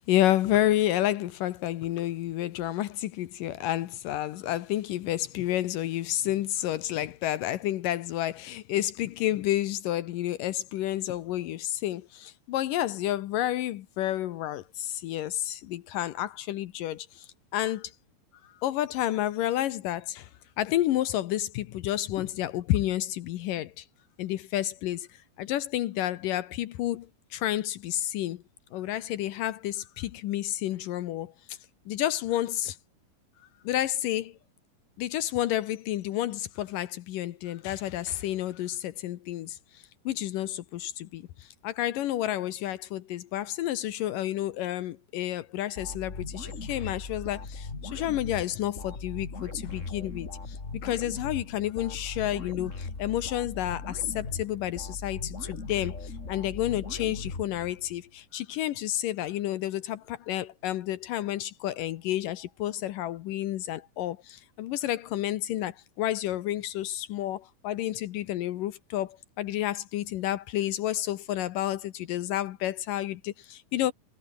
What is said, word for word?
You're very, I like the fact that you know you were dramatic with your answers. I think you've experienced or you've seen such like that. I think that's why you're speaking based on, you know, experience of what you've seen. But yes, you're very, very right. Yes, they can actually judge. And over time, I've realized that I think most of these people just want their opinions to be heard in the first place. I just think that there are people trying to be seen, or would I say they have this pick me syndrome, or they just want, would I say, they just want everything. They want the spotlight to be on them. That's why they're saying all those certain things, which is not supposed to be. Like I don't know what I was here I told this, but I've seen a social, uh, you know, um, a would I say celebrity. She came and she was like, social media is not for the weak who to begin with, because it's how you can even share, you know, emotions that are acceptable by the society to them, and they're going to change the whole narrative. She came to say that you know there was a time, uh, um, the time when she got engaged and she posted her wins and all, and people started commenting that why is your ring so small? Why didn't you do it on a rooftop? Why did you have to do it in that place? What's so fun about it? You deserve better. You did, you know.